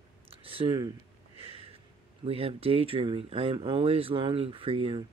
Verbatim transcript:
Soon. We have daydreaming. I am always longing for you.